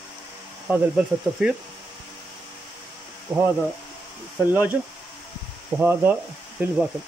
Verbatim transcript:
هذا البلف التبخير، وهذا ثلاجة، وهذا للباكل.